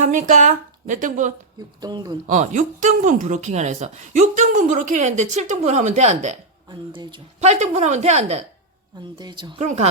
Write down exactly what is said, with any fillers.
합니까? 몇 등분? 육 등분. 어, 육 등분 브로킹을 해서. 육 등분 브로킹 했는데 칠 등분 하면 돼, 안 돼? 안 되죠. 팔 등분 하면 돼, 안 돼? 안 되죠. 그럼 가.